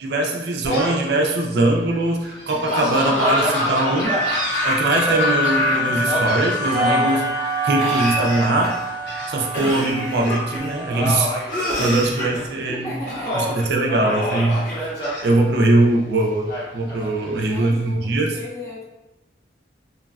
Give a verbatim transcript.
Diversas visões, diversos ângulos. Copacabana agora se dá um. É o que mais saiu nos meus stories, meus amigos ricos estavam lá. Só ficou o pobre aqui, né? A gente, a gente vai ser. Acho que vai ser legal, assim. Eu vou pro Rio, vou, vou pro Rio em dias.